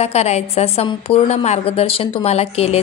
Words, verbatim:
करायचा संपूर्ण मार्गदर्शन तुम्हाला केले